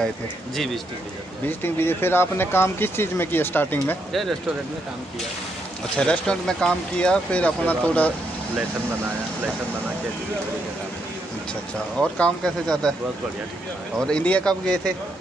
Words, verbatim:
आए थे जी visiting visa visiting visa फिर आपने काम किस चीज़ में किया स्टार्टिंग में? रेस्टोरेंट में काम किया। अच्छा रेस्टोरेंट में काम किया फिर अपना थोड़ा लाइसेंस बनाया लाइसेंस बना के डिलीवरी का काम। अच्छा अच्छा और काम कैसे चलता है? बहुत बढ़िया। और इंडिया कब गए थे?